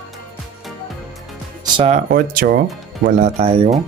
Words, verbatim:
Sa eight, wala tayo.